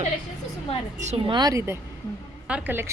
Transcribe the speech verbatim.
ಸುಮಾರು ಸುಮಾರಿದೆ. R collection